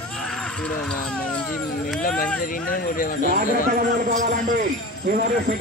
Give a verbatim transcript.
మంచి ఇంట్లో మంచి తింటే కొట్టే